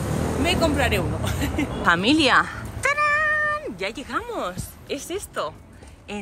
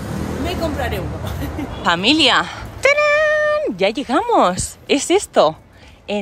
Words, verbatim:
Me compraré uno. Familia, ¡tarán! Ya llegamos. Es esto.